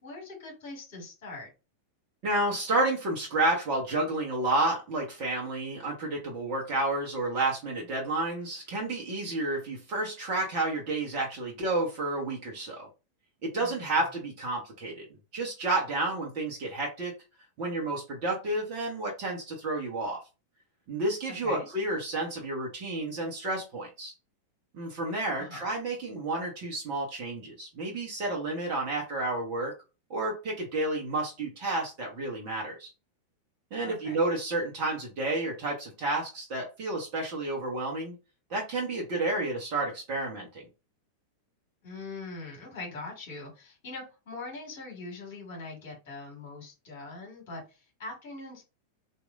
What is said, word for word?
Where's a good place to start? Now, starting from scratch while juggling a lot, like family, unpredictable work hours, or last minute deadlines, can be easier if you first track how your days actually go for a week or so. It doesn't Mm, have to be complicated. Just jot down when things get hectic, when you're most productive, and what tends to throw you off. This gives you a okay. clearer sense of your routines and stress points. Mm, From there, Uh-huh. try making one or two small changes. Maybe set a limit on after hour work or pick a daily must do task that really matters. And if you Okay. notice certain times of day or types of tasks that feel especially overwhelming, that can be a good area to start experimenting. Mm, okay, got you. You know, mornings are usually when I get the most done, but afternoons